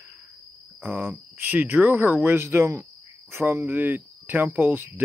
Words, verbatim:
Uh, she drew her wisdom from the temple's